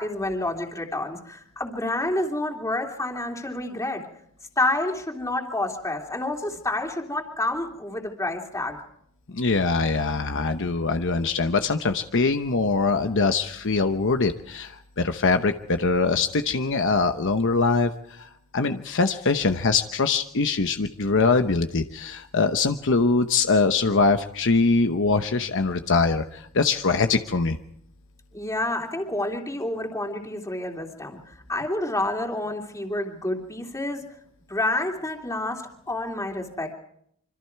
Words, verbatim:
is when logic returns. A brand is not worth financial regret. Style should not cause stress, and also style should not come with a price tag. Yeah, yeah, I do, I do understand. But sometimes paying more does feel worth it. Better fabric, better uh, stitching, uh, longer life. I mean, fast fashion has trust issues with reliability. Uh, some clothes uh, survive three washes and retire. That's tragic for me. Yeah, I think quality over quantity is real wisdom. I would rather own fewer good pieces, brands that last on my respect.